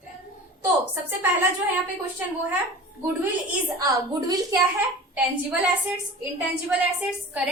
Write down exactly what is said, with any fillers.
तो सबसे पहला जो है यहाँ पे क्वेश्चन वो है गुडविल इज अ, गुडविल क्या है? Tangible assets, intangible assets, current